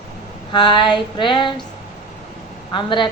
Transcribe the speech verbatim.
hi friends, అందరూ